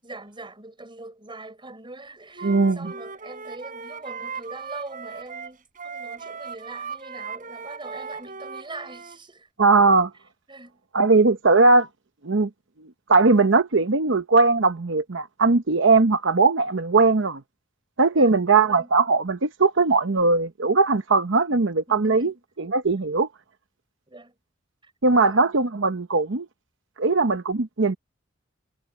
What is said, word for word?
Giảm giảm được tầm một vài phần thôi á. Ừm. Xong là em thấy là ví dụ mà một thời gian lâu mà em không nói chuyện với người lạ hay như nào ấy, là bắt đầu em lại bị tâm lý lại. Ờ, tại vì thực sự ra, ừm, tại vì mình nói chuyện với người quen, đồng nghiệp nè, anh chị em hoặc là bố mẹ mình quen rồi. Tới khi mình ra ngoài xã hội mình tiếp xúc với mọi người đủ các thành phần hết nên mình bị tâm lý, chuyện đó chị hiểu. Nhưng mà nói chung là mình cũng, ý là mình cũng nhìn